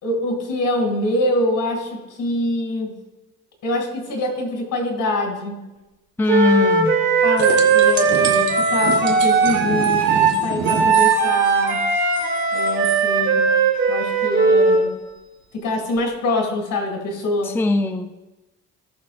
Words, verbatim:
o, o que é o meu, eu acho que eu acho que seria tempo de qualidade. Hum, Sabe? É, é, ficar assim um tempo juntos, sair para conversar, é assim, eu acho que é ficar assim mais próximo, sabe, da pessoa. sim.